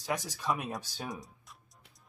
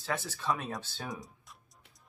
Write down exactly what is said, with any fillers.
Success is coming up soon.